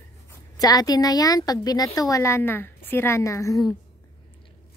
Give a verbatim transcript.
Sa atin na yan, pag binato, wala na. Sira na.